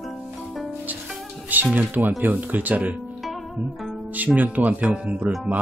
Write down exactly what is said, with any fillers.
자, 십 년 동안 배운 글자를 응? 십 년 동안 배운 공부를